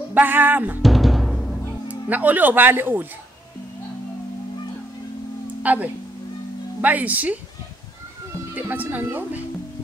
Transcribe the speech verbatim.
bahama na oli obale oli abe baishi te machina ngome